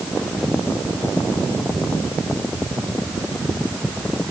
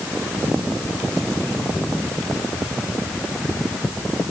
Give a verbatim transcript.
(no speech)